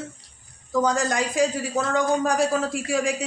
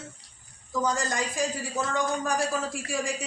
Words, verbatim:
তোমাদের লাইফে যদি কোনো রকমভাবে কোনো তৃতীয় ব্যক্তি